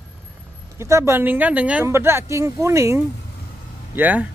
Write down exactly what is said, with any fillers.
Kita bandingkan dengan cempedak king kuning, ya.